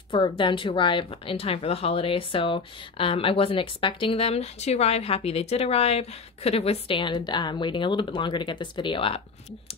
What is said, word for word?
for them to arrive in time for the holiday. So um, I wasn't expecting them to arrive. Happy they did arrive. Could have withstood um, waiting a little bit longer to get this video up.